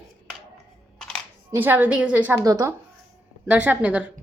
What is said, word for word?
নিশা দিকে সাধ্য তো ধর সাপ নে ধর